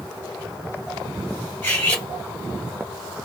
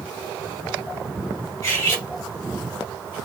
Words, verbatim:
(no speech)